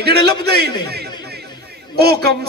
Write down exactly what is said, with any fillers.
ਜਿਹੜੇ ਲੱਭਦੇ ਹੀ ਨਹੀਂ ਉਹ ਕੰਮ